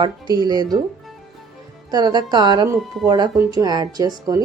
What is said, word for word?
తీయలేదు. తర్వాత కారం ఉప్పు కూడా కొంచెం యాడ్ చేసుకొని